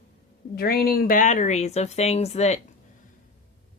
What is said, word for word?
draining batteries of things that